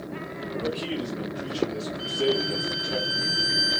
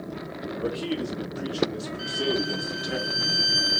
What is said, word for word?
Makita has been preaching this crusade against the tech.